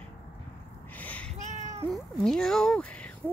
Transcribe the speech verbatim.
Meow.